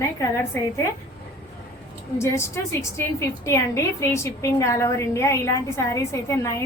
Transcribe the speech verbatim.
Colours అయితే just sixteen fifty అండి, free shipping all over India. ఇలాంటి సారీస్ అయితే నైన్